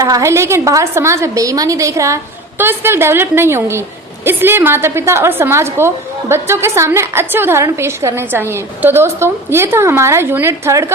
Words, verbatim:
रहा है लेकिन बाहर समाज में बेईमानी देख रहा है तो स्किल डेवलप नहीं होंगी। इसलिए माता पिता और समाज को बच्चों के सामने अच्छे उदाहरण पेश करने चाहिए। तो दोस्तों ये था हमारा यूनिट थर्ड का